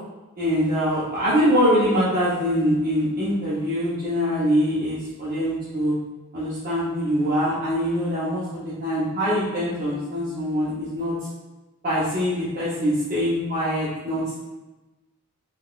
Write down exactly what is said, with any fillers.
And uh, I think what really matters in, in interview generally is for them to understand who you are. And you know that most of the time, how you tend to understand someone is not by seeing the person staying quiet, not